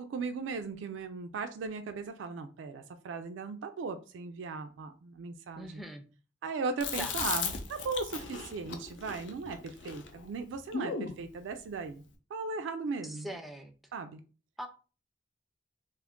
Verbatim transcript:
comigo mesmo, que me parte da minha cabeça fala: "Não, espera, essa frase ainda não tá boa pra você enviar uma uma mensagem". Uhum. Aí outra pensa: Tá. "Ah, tá bom o suficiente, vai, não é perfeita, nem você não é Uh! perfeita, desce daí, fala errado mesmo", Certo. sabe?